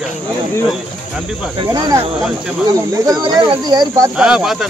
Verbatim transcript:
கண்டிப்பா முதல்வரே வந்து ஏறி பார்த்தா